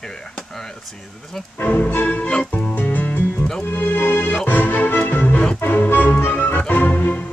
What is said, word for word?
Here we are. Alright, let's see. Is it this one? Nope. Nope. Nope. Nope. Nope.